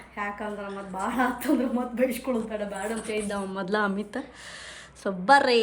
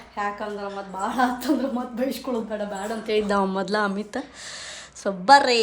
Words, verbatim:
ಯಾಕಂದ್ರೆ ಮತ್ತು ಭಾಳ ಆತಂದ್ರೆ ಮತ್ತು ಬೈಸ್ಕೊಳ್ಳೋದು ಬೇಡ ಬೇಡ ಅಂತ ಹೇಳಿದ್ದ ಮೊದಲ ಅಮಿತ್ ಸೊ ಬರ್ರಿ